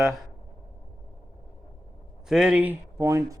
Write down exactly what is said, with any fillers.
thirty point